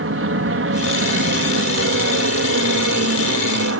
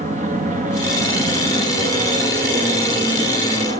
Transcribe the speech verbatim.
(no speech)